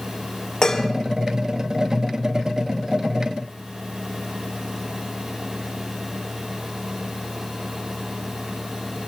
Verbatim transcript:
(no speech)